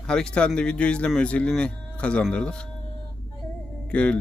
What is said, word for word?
Her iki tane de video izleme özelliğini kazandırdık. Görüldüğü